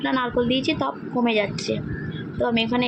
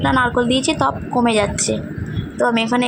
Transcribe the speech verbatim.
নারকেল দিয়েছি, তাপ কমে যাচ্ছে। তো আমি এখানে